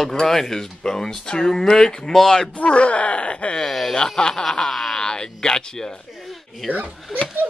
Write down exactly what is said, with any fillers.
I'll grind his bones to make my bread. Gotcha. Here.